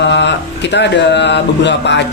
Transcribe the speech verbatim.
Uh, kita ada beberapa